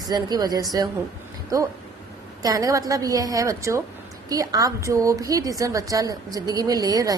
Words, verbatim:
Oxygen की वजह से हूँ। तो कहने का मतलब ये है बच्चों कि आप जो भी डिसीजन बच्चा ज़िंदगी में ले रहे